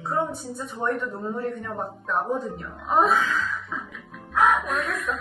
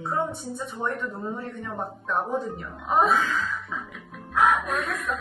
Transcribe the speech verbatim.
그럼 진짜 저희도 눈물이 그냥 막 나거든요. 아, 모르겠어.